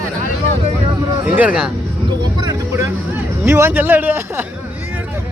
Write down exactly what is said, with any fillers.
எங்க இருக்கான் நீ வாங்கி எல்லாம் எடு